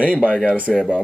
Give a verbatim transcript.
Anybody got to say about